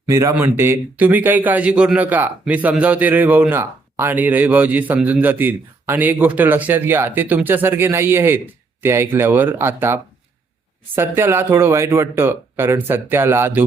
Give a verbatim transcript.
मीरा म्हणते, तुम्ही काही काळजी करू नका, मी समजावते रविभाऊंना आणि रविभाऊजी समजून जातील. आणि एक गोष्ट लक्षात घ्या, ते तुमच्यासारखे नाही आहेत. ते ऐकल्यावर आता सत्याला थोडं वाईट वाटतं, कारण सत्याला